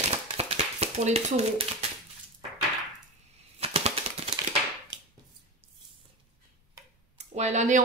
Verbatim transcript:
pour les taureaux. Ouais, l'année